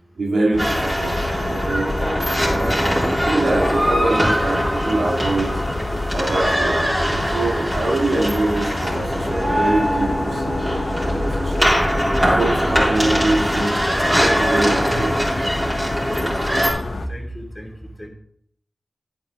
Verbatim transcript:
be very good. So things that I think probably should avoid over time. So I really enjoy this conversation. Very deep conversation. I hope to continue this very soon. Thank you, thank you, thank you.